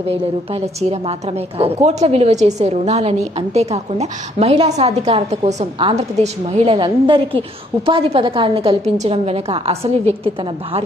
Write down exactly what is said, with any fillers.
వేల రూపాయల చీర మాత్రమే కాదు, కోట్ల విలువ చేసే రుణాలని, అంతేకాకుండా మహిళా సాధికారత కోసం ఆంధ్రప్రదేశ్ మహిళలందరికీ ఉపాధి పథకాలను కల్పించడం వెనుక అసలు వ్యక్తి తన భార్య